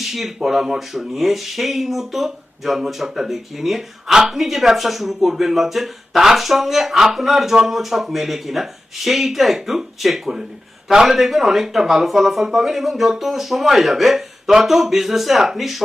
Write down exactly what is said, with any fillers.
জ্যোতিষীর পরামর্শ নিয়ে সেই মতো জন্মছকটা দেখিয়ে নিয়ে আপনি যে ব্যবসা শুরু করবেন ভাবছেন তার সঙ্গে আপনার জন্মছক মেলে কিনা সেইটা একটু চেক করে নিন, তাহলে দেখবেন অনেকটা ভালো ফলাফল পাবেন এবং যত সময় যাবে তত বিজনেসে আপনি